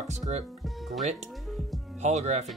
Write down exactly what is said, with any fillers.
script, grit, holographic